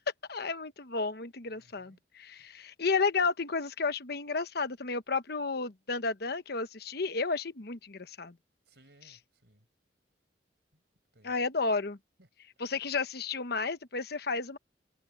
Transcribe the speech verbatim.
Ai, muito bom, muito engraçado. E é legal, tem coisas que eu acho bem engraçado também. O próprio Dandadan que eu assisti, eu achei muito engraçado. Sim, sim. Tem. Ai, adoro. Você que já assistiu mais, depois você faz uma.